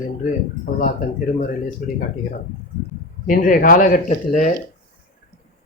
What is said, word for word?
என்று அல்லாஹ் தன் திருமறையிலே சொல்லி காட்டுகிறான். இன்றைய காலகட்டத்தில்